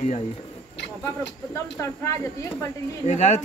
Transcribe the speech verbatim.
ग्यारह